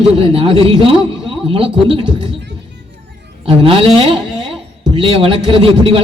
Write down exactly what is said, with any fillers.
நாகரிகம் நம்மளை கொண்டுகிட்டு இருக்கு. அதனால பிள்ளைய வளர்க்கறது எப்படி